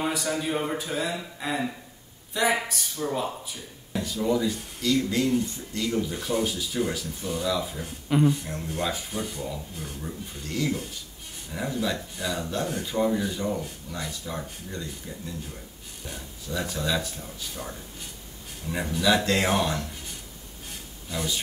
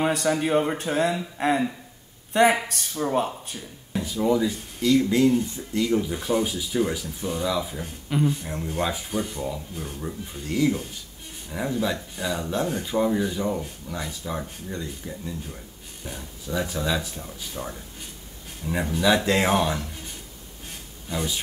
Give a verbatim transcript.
I'm going to send you over to him, and thanks for watching. And so all these, being Eagles are closest to us in Philadelphia, mm-hmm. and we watched football, we were rooting for the Eagles. And I was about uh, eleven or twelve years old when I started really getting into it. Uh, so that's how that's how it started. And then from that day on, I was